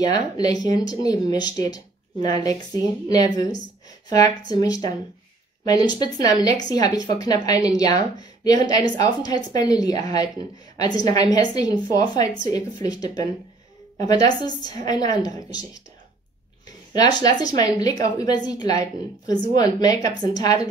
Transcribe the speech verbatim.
Maria lächelnd neben mir steht. »Na, Lexi, nervös?« fragt sie mich dann. Meinen Spitznamen Lexi habe ich vor knapp einem Jahr während eines Aufenthalts bei Lilly erhalten, als ich nach einem hässlichen Vorfall zu ihr geflüchtet bin. Aber das ist eine andere Geschichte. Rasch lasse ich meinen Blick auch über sie gleiten. Frisur und Make-up sind tadellos.